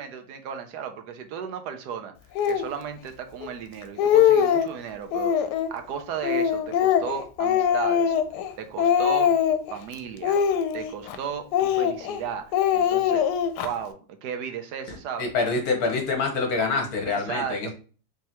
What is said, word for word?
Tú tienes que balancearlo, porque si tú eres una persona que solamente está con el dinero y tú consigues mucho dinero, pero a costa de eso te costó amistades, te costó familia, te costó tu felicidad, entonces, wow, qué vida es esa, ¿sabes? Y perdiste, perdiste más de lo que ganaste realmente. Exacto.